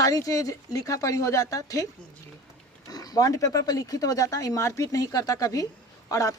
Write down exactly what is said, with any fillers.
सारी चीज लिखा पढ़ी हो जाता, ठीक, बॉन्ड पेपर पर लिखित हो जाता, ये मारपीट नहीं करता कभी, और आप